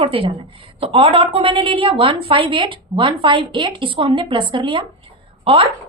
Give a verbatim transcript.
छोड़ते जाना है। तो ऑड ऑड को मैंने ले लिया one five eight one five eight, इसको हमने प्लस कर लिया और